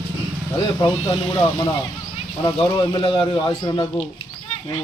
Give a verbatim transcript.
అదే ప్రభుత్వాన్ని కూడా మన మన గౌరవ ఎమ్మెల్యే గారు ఆశీర్వాదకు